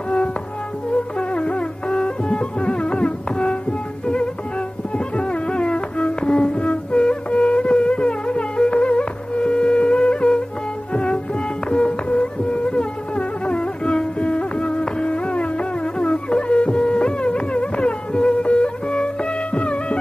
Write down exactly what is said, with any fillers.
(no speech)